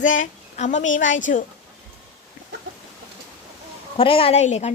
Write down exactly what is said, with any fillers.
അമ്മ മീൻ വാങ്ങിച്ചു. കുറെ കാലമായില്ലേ